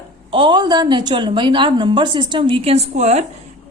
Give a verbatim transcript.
all the natural number. In our number system, we can square